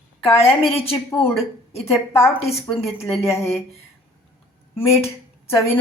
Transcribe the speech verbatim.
काळ्या मिरीची पूड इथे पाव टीस्पून घेतलेली आहे. मीठ चवीनुसार